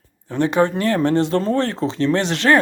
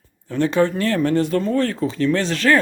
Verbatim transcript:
Вони кажуть, ні, ми не з домової кухні, ми з ЖЕКу.